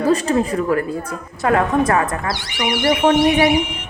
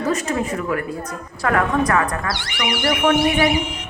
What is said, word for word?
দুষ্টুমি শুরু করে দিয়েছে। চলো এখন যাওয়া যাক, আর সমুদ্রেও ফোন নিয়ে যায়নি,